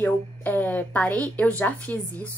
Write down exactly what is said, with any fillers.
eu é, parei, eu já fiz isso,